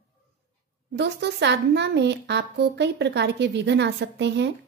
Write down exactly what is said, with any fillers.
दोस्तों, साधना में आपको कई प्रकार के विघ्न आ सकते हैं।